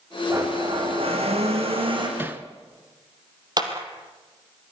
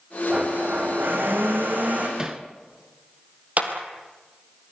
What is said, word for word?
(no speech)